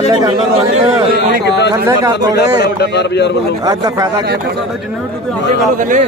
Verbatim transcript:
ਥੱਲੇ ਕਰ ਦੋ ਥੱਲੇ ਕਰ ਦੋ ਅੱਜ ਦਾ ਫਾਇਦਾ ਕੀ